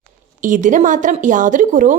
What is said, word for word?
ഇതിന് മാത്രം യാതൊരു കുറവും